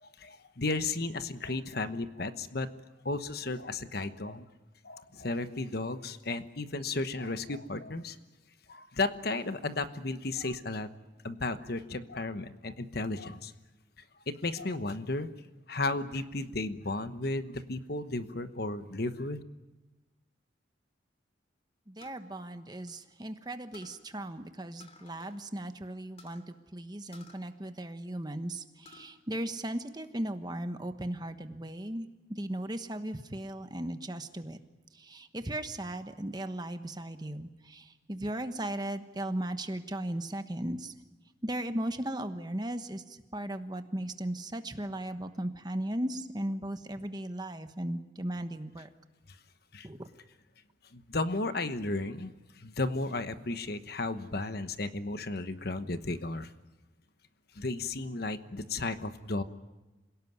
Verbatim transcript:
They are seen as great family pets but also serve as a guide dog, therapy dogs, and even search and rescue partners. That kind of adaptability says a lot about their temperament and intelligence. It makes me wonder how deeply they bond with the people they work or live with. Their bond is incredibly strong because labs naturally want to please and connect with their humans. They're sensitive in a warm, open hearted way. They notice how you feel and adjust to it. If you're sad, they'll lie beside you. If you're excited, they'll match your joy in seconds. Their emotional awareness is part of what makes them such reliable companions in both everyday life and demanding work. The more I learn, the more I appreciate how balanced and emotionally grounded they are. They seem like the type of dog